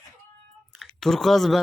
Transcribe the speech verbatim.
Turkuaz ben